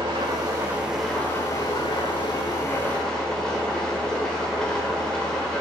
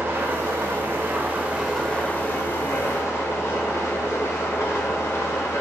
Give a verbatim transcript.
(no speech)